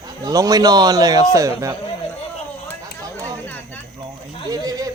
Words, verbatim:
ลงไม่นอนเลยครับเสิร์ฟนะครับ